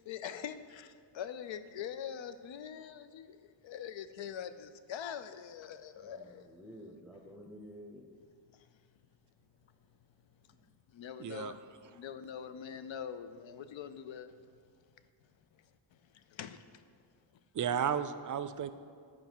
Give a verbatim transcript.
That nigga, yeah, damn, that nigga came out the sky with it. Yeah, drop on a nigga. Never yeah. know, never know what a man knows, man. What you gonna do, man? Yeah, I was, I was thinking.